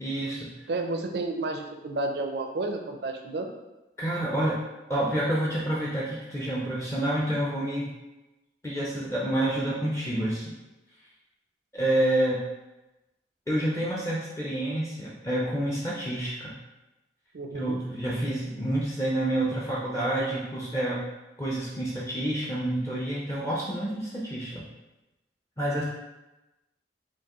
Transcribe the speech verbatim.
Isso. É, você tem mais dificuldade em alguma coisa quando está estudando? Cara, olha, ó, pior que eu vou te aproveitar aqui que tu já é um profissional, então eu vou me pedir essa, uma ajuda contigo, assim. É, eu já tenho uma certa experiência, é, com estatística. Eu Uhum. já fiz muito isso aí na minha outra faculdade, cus- é, coisas com estatística, monitoria, então eu gosto muito de estatística. Mas